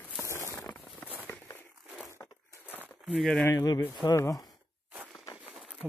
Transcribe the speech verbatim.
Let me go down here a little bit further.